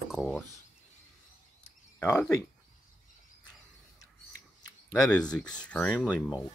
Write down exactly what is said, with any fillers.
of course. I think that is extremely malty.